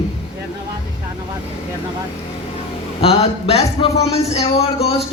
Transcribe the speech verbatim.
Shahnawaz, Shahnawaz, Shahnawaz. Uh, best performance award goes to